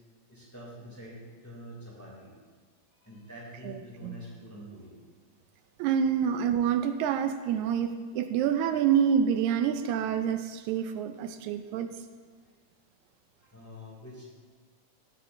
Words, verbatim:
stuffed inside the chapati, and that Okay, dish is known okay. as puran puri. And uh, I wanted to ask, you know, if if do you have any biryani stalls as street food, as street foods? Uh, which